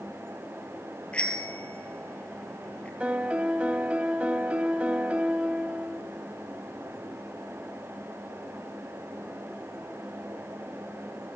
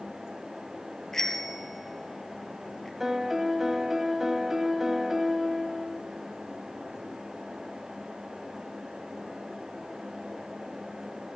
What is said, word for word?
(no speech)